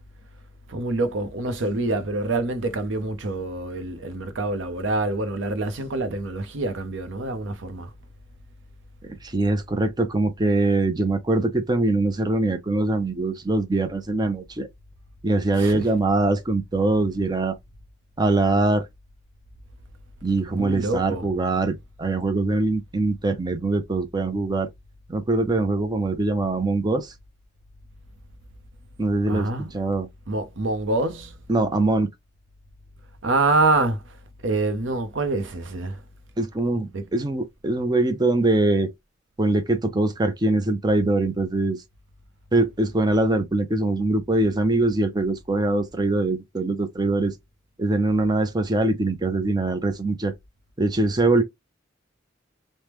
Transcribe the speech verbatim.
Fue muy loco, uno se olvida, pero realmente cambió mucho el, el mercado laboral. Bueno, la relación con la tecnología cambió, ¿no? De alguna forma. Sí, es correcto, como que yo me acuerdo que también uno se reunía con los amigos los viernes en la noche y hacía videollamadas con todos y era hablar y como Muy molestar, loco. jugar. Había juegos en, el in- en internet donde todos podían jugar. Yo me acuerdo que había un juego famoso que llamaba Among Us, no sé si lo has Ajá. escuchado. Mo- ¿Mongos? No, Among, Ah, eh, no, ¿cuál es ese? es como, De- es un, es un jueguito donde ponle que toca buscar quién es el traidor, entonces eh, escogen al azar, ponle que somos un grupo de diez amigos y el juego escoge a dos traidores. Entonces los dos traidores están en una nave espacial y tienen que asesinar al resto. Mucha. De hecho, se, vol-